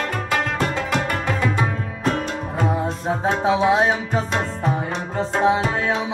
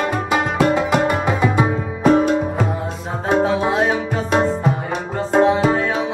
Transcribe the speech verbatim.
(no speech)